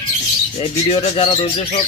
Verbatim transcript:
এই ভিডিওটা যারা ধৈর্য সহকারে